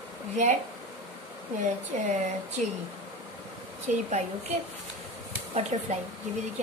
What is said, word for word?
red uh, cherry cherry pie. Okay, butterfly. ये भी देखिए